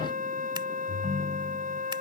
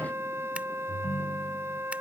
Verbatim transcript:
(no speech)